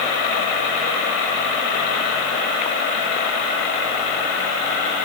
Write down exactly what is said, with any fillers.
(no speech)